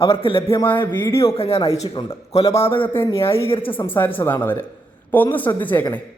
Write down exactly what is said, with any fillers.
അവർക്ക് ലഭ്യമായ വീഡിയോ ഒക്കെ ഞാൻ അയച്ചിട്ടുണ്ട്. കൊലപാതകത്തെ ന്യായീകരിച്ച് സംസാരിച്ചതാണ് അവർ. അപ്പോൾ ഒന്ന് ശ്രദ്ധിച്ചേക്കണേ.